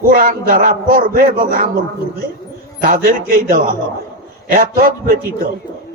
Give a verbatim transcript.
কোরআন যারা পড়বে এবং আমল করবে তাদেরকেই দেওয়া হবে। এত ব্যতীত